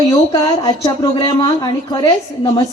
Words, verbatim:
येवकार आजच्या प्रोग्रामाक आणि खरेच नमस्कार.